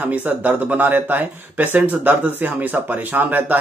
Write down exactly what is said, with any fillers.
हमेशा दर्द बना रहता है, पेशेंट्स दर्द से हमेशा परेशान रहता है।